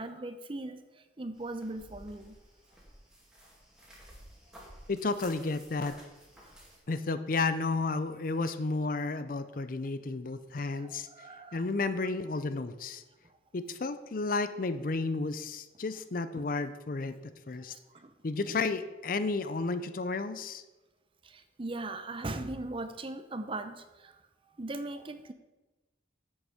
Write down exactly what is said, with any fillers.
and it feels impossible for me. I totally get that. With the piano, I w- it was more about coordinating both hands and remembering all the notes. It felt like my brain was just not wired for it at first. Did you try any online tutorials? Yeah, I have been watching a bunch. They make it